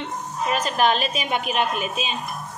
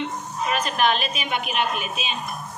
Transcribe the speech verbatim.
थोड़ा सा डाल लेते हैं, बाकी रख लेते हैं।